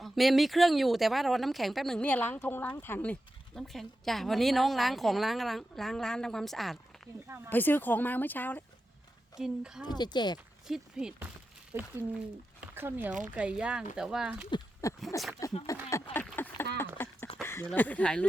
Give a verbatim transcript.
เมย์มีเครื่องอยู่แต่ว่ารอน้ำแข็งแป๊บหนึ่งเนี่ยล้างทงล้างถังนี่น้ำแข็งจ้าวันนี้น้องล้างของล้างล้างล้างร้านทำความสะอาดไปซื้อของมาเมื่อเช้าแล้วกินข้าวจะแจกคิดผิดไปกินข้าวเหนียวไก่ย่างแต่ว่าเดี๋ยวเราไปถ่ายรูป